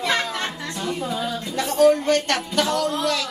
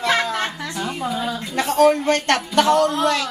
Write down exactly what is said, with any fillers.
Naka all white up. Naka all white.